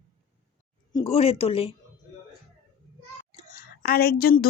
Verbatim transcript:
গড়ে তোলে। আরেকজন